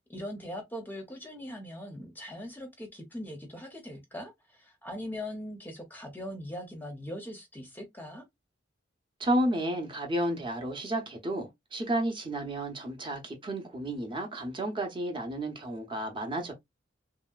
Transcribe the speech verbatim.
이런 대화법을 꾸준히 하면 자연스럽게 깊은 얘기도 하게 될까? 아니면 계속 가벼운 이야기만 이어질 수도 있을까? 처음엔 가벼운 대화로 시작해도 시간이 지나면 점차 깊은 고민이나 감정까지 나누는 경우가 많아져.